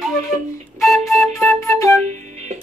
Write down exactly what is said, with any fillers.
(no speech)